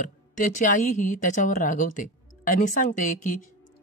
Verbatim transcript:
त्याची आईही त्याच्यावर रागवते आणि सांगते की